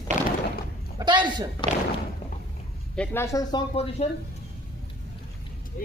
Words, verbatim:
Attention. Take national song position.